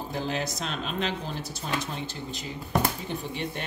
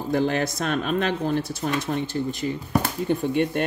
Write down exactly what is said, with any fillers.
the last time. I'm not going into twenty twenty-two with you. You can forget that.